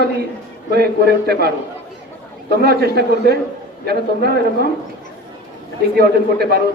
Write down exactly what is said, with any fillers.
করে উঠতে পারো। তোমরাও চেষ্টা করবে যেন তোমরা এরকম ডিগ্রি অর্জন করতে পারো।